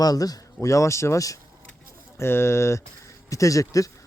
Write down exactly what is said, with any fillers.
normaldir. O yavaş yavaş ee, bitecektir.